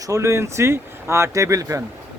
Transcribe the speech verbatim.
ষোলো ইঞ্চি table fan.